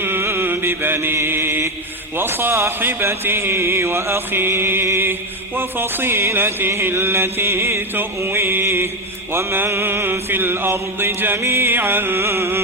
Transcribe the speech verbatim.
ببنيه وصاحبته وأخيه وفصيلته التي تؤويه ومن في الأرض جميعا